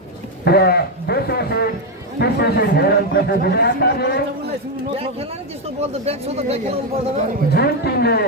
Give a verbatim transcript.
र दोस्रो सिट तेस्रो सिट हेरेर विजेता जुन टिमले